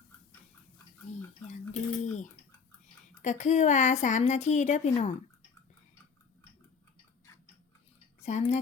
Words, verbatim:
นี่อย่างดีก็คือว่าสามนาทีเด้อพี่น้องสามนาที